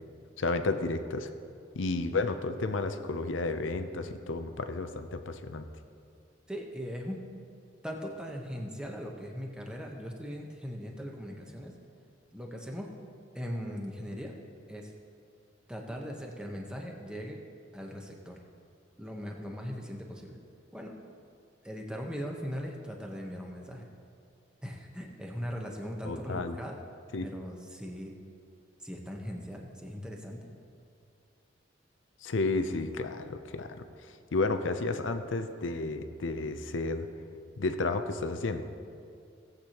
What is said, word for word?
O sea, ventas directas. Y bueno, todo el tema de la psicología de ventas y todo me parece bastante apasionante. Sí, y es un tanto tangencial a lo que es mi carrera. Yo estudié ingeniería en telecomunicaciones. Lo que hacemos en ingeniería es tratar de hacer que el mensaje llegue al receptor lo, me- lo más eficiente posible. Bueno, editar un video al final es tratar de enviar un mensaje. Es una relación un tanto Total. rebuscada, Sí. pero sí, sí es tangencial, sí es interesante. Sí, sí, claro, claro. Y bueno, ¿qué hacías antes de, de ser del trabajo que estás haciendo?